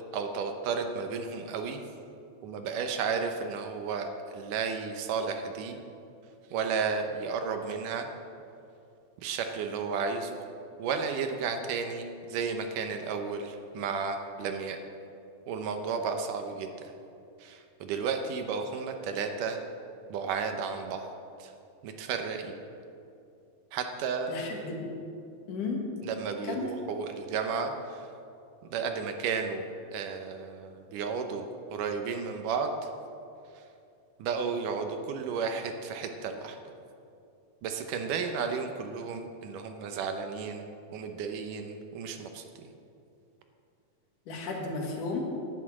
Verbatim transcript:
أو توترت ما بينهم قوي، وما بقاش عارف إن هو لا يصالح دي ولا يقرب منها بالشكل اللي هو عايزه، ولا يرجع تاني زي ما كان الأول مع لمياء. والموضوع بقى صعب جدا، ودلوقتي بقوا هما التلاتة بعاد عن بعض، متفرقين. حتى لما بيروحوا الجامعة بعد ما كانوا آه بيقعدوا قريبين من بعض، بقوا يقعدوا كل واحد في حتة لوحده. بس كان باين عليهم كلهم إن هم زعلانين ومتضايقين ومش مبسوطين. لحد ما في يوم